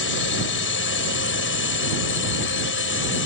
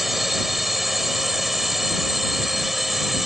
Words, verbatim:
(no speech)